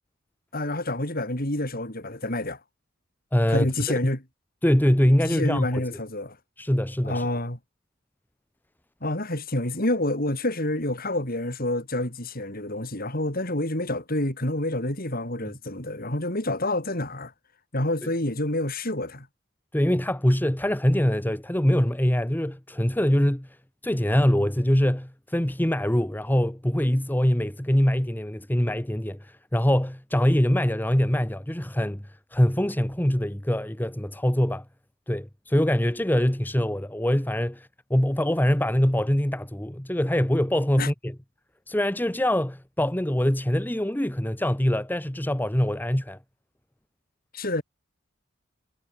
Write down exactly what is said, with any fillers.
啊，然后涨回去百分之一的时候，你就把它再卖掉，它这呃，个机器人就对对对，应该就是这机器人就完成这个样逻辑。操作。是的，是的，是的。啊。哦，那还是挺有意思，因为我我确实有看过别人说交易机器人这个东西，然后但是我一直没找对，可能我没找对地方或者怎么的，然后就没找到在哪儿，然后所以也就没有试过它。对，因为它不是，它是很简单的交易，它就没有什么 A I，就是纯粹的，就是最简单的逻辑，就是分批买入，然后不会一次 all in，每次给你买一点点，每次给你买一点点，然后涨了一点就卖掉，涨了一点卖掉，就是很很风险控制的一个一个怎么操作吧。对，所以我感觉这个就挺适合我的。我反正我我反我反正把那个保证金打足，这个它也不会有爆仓的风险。虽然就是这样保那个我的钱的利用率可能降低了，但是至少保证了我的安全。是的。